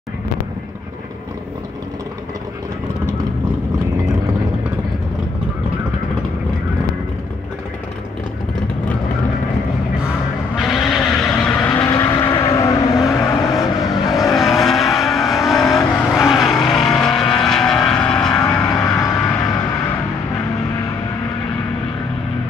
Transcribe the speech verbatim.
(no speech)